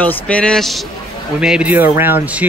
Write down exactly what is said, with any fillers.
Finished. We maybe do a round two.